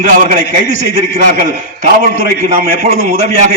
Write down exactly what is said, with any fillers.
அவர்களை கைது செய்திருக்கிறார்கள். காவல்துறைக்கு நாம் எப்பொழுதும் உதவியாக